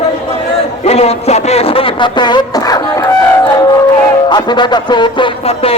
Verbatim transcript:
ইলিয়াস চাপে সেই পথে হাসিনার কাছে সেই পথে